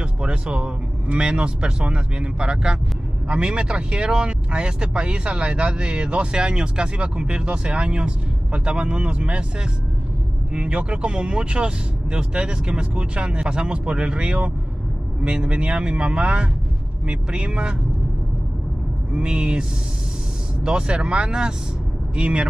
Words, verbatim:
Por eso menos personas vienen para acá. A mí me trajeron a este país a la edad de doce años, casi iba a cumplir doce años, faltaban unos meses. Yo creo como muchos de ustedes que me escuchan, pasamos por el río, venía mi mamá, mi prima, mis dos hermanas y mi hermana.